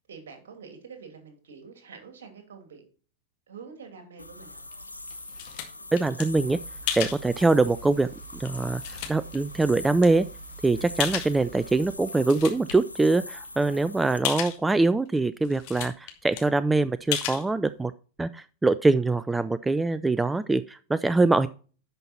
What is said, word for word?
Thì bạn có nghĩ tới cái việc là mình chuyển hẳn sang cái công việc hướng theo đam mê của mình hông? Với bản thân mình ấy, để có thể theo được một công việc, ờ, đam ưm, theo đuổi đam mê ấy, thì chắc chắn là cái nền tài chính nó cũng phải vững vững một chút, chứ, ơ, nếu mà nó quá yếu thì cái việc là chạy theo đam mê mà chưa có được một á lộ trình hoặc là một cái gì đó thì nó sẽ hơi mạo